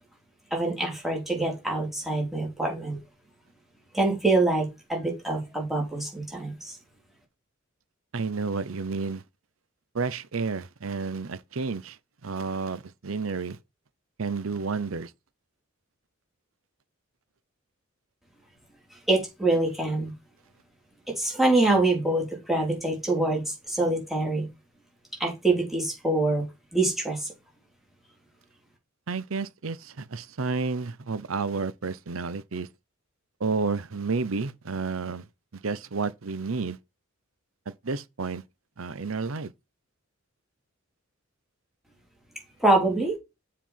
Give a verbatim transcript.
of an effort to get outside my apartment. Can feel like a bit of a bubble sometimes. I know what you mean. Fresh air and a change of scenery can do wonders. It really can. It's funny how we both gravitate towards solitary activities for distress. I guess it's a sign of our personalities, or maybe uh, just what we need at this point uh, in our life. Probably.